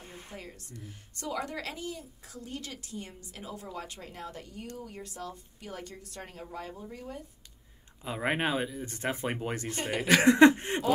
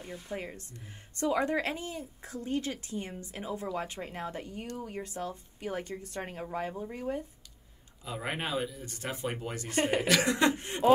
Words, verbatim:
your players. Mm-hmm. So are there any collegiate teams in Overwatch right now that you yourself feel like you're starting a rivalry with? Uh, right now, it, it's definitely Boise State.